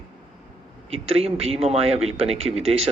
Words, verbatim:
ഇത്രയും ഭീമമായ വിൽപ്പനയ്ക്ക് വിദേശ